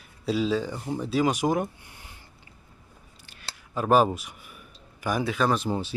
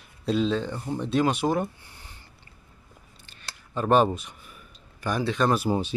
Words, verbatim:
هم دي ماسورة أربعة بوصة، فعندي خمس مواسير.